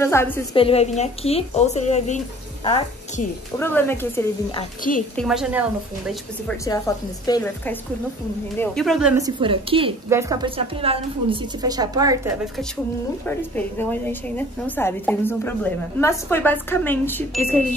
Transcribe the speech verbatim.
Não sabe se o espelho vai vir aqui ou se ele vai vir aqui. O problema é que se ele vir aqui, tem uma janela no fundo. Aí, tipo, se for tirar foto no espelho, vai ficar escuro no fundo, entendeu? E o problema é se for aqui, vai ficar parecendo privado no fundo. E se você fechar a porta, vai ficar, tipo, muito perto do espelho. Então a gente ainda não sabe, temos um problema. Mas foi basicamente isso que a gente